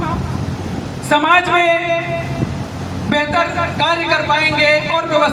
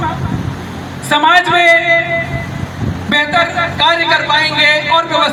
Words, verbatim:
समाज में बेहतर कार्य कर पाएंगे और व्यवस्था